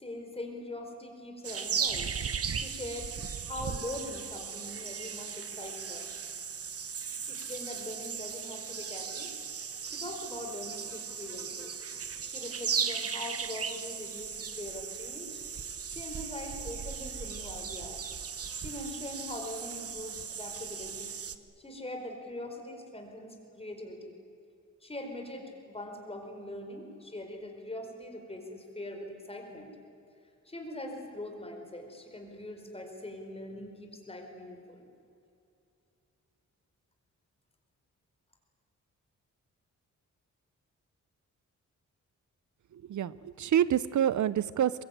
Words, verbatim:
saying curiosity keeps her inside. She shared how learning something new every month excites her. She explained that learning doesn't have to be academic. She talked about learning through experiences. She reflected on how curiosity reduces fear of change. She emphasized openness to new ideas. She mentioned how learning improves adaptability. She shared that curiosity strengthens creativity. She admitted once blocking learning. She added that curiosity replaces fear with excitement. She emphasizes growth mindset. She concludes by saying learning keeps life meaningful. Yeah, she discu- uh, discussed